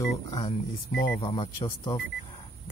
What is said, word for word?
and it's more of amateur stuff.